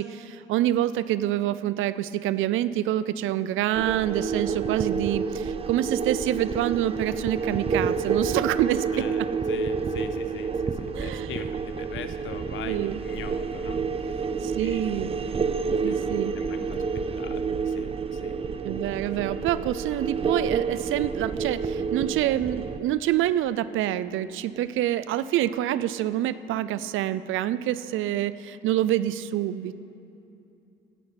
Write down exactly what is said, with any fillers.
ogni volta che dovevo affrontare questi cambiamenti, ricordo che c'era un grande senso quasi di come se stessi effettuando un'operazione kamikaze, non so come spiega Sì, sì, sì, sì, sì, sì, ti respiri perché del resto vai Sì. ignoto, no? Sì, sì, sì. Sembra intrasportabile, sì, sì. È vero, è vero, però col senno di poi è è sem la cioè non c'è mhmm, non c'è mai nulla da perderci, perché alla fine il coraggio secondo me paga sempre, anche se non lo vedi subito.